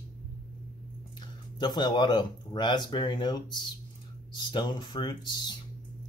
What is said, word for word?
Definitely a lot of raspberry notes, stone fruits.